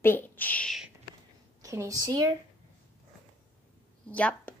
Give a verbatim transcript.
bitch. Can you see her? Yup.